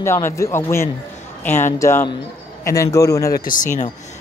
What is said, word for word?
on a, a win and um, and then go to another casino.